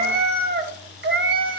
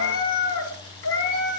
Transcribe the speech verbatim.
(no speech)